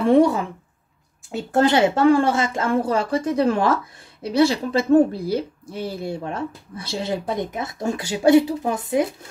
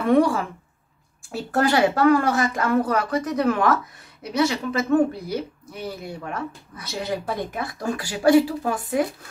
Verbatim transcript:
amour. Et comme j'avais pas mon oracle amoureux à côté de moi, eh bien j'ai complètement oublié. Et les, voilà, j'avais pas les cartes, donc j'ai pas du tout pensé